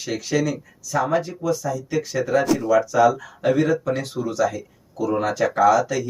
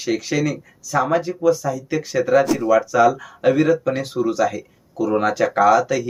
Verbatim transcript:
शैक्षणिक, सामाजिक व साहित्य क्षेत्रातील वाटचाल अविरतपणे सुरूच आहे. कोरोनाच्या काळातही